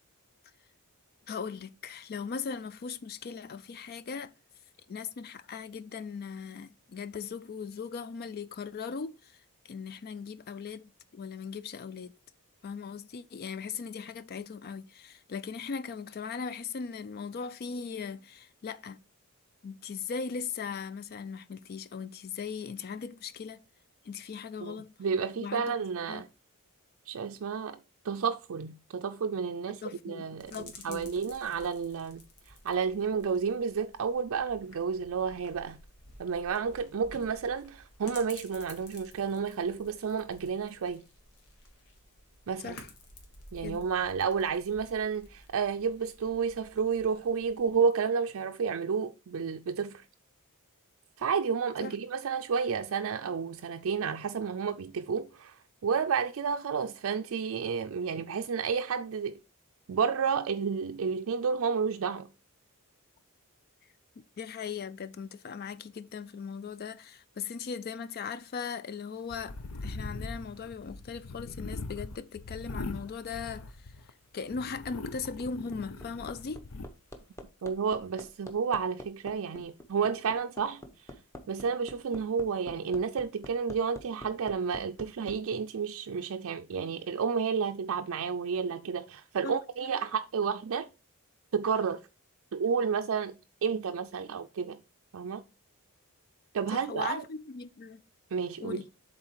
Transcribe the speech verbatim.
هقولك لو مثلا ما فيهوش مشكلة او في حاجة، ناس من حقها جدا، آه، بجد الزوج والزوجة هما اللي يقرروا ان احنا نجيب اولاد ولا ما نجيبش اولاد. فاهمة قصدي؟ يعني بحس ان دي حاجة بتاعتهم قوي. لكن احنا كمجتمعنا بحس ان الموضوع فيه آه، لا، انتي ازاي لسه مثلا ما حملتيش، او انتي ازاي انتي عندك مشكلة، انتي في حاجة غلط بيبقى فيه وعندك فعلا مش عارف اسمها تطفل تطفل من الناس تطفل. اللي اللي بالظبط كده. حوالينا على ال على الاتنين متجوزين بالذات اول بقى ما بيتجوزوا اللي هو هي بقى. طب ما يا جماعه ممكن ممكن مثلا هما ماشي هما ما عندهمش مشكله ان هما يخلفوا بس هما مأجلينها شويه مثلا. صح يعني كده. هما الاول عايزين مثلا آه، يبسطوا ويسافروا ويروحوا ويجوا وهو الكلام ده مش هيعرفوا يعملوه بال- بطفل. فعادي هما صح. مأجلين مثلا شوية سنة أو سنتين على حسب ما هما بيتفقوا. وبعد كده خلاص فانتي يعني بحس ان اي حد بره ال- الاتنين دول هو ملوش دعوة. دي حقيقة بجد، متفقة معاكي جدا في الموضوع ده. بس انتي زي ما انتي عارفة اللي هو احنا عندنا الموضوع بيبقى مختلف خالص. الناس بجد بتتكلم عن الموضوع ده كأنه حق مكتسب ليهم هم. فاهمة قصدي؟ هو بس هو على فكرة يعني هو انت فعلا صح. بس انا بشوف ان هو يعني الناس اللي بتتكلم دي وانت يا حاجة لما الطفل هيجي انت مش مش هتعمل يعني الام هي اللي هتتعب معاه وهي اللي كده. فالام بالظبط. هي احق واحدة تقرر تقول مثلا امتى مثلا او كده. فاهمة؟ طب صح. هل بقى وعارفة انتي بيبقى- ماشي قولي. قولي.